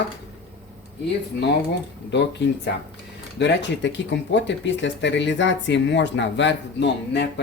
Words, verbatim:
І знову до кінця. До речі, такі компоти після стерилізації можна вверх дном не